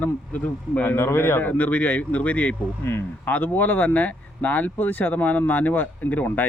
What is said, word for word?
ഇത് നിർവീര്യമായി നിർവീര്യമായി പോകും. അതുപോലെ തന്നെ നാൽപ്പത് ശതമാനം നനവ് എങ്കിലും ഉണ്ടായി.